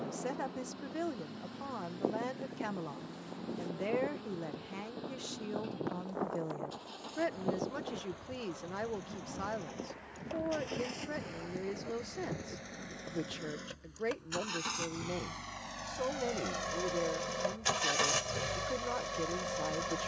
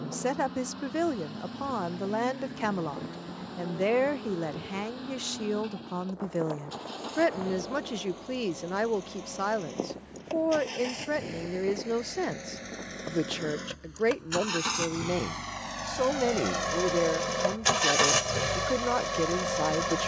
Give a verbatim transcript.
set up his pavilion upon the land of Camelot, and there he let hang his shield upon the pavilion. Threaten as much as you please, and I will keep silence, for in threatening there is no sense. Of the church a great number still remained. So many were there come together who could not get inside the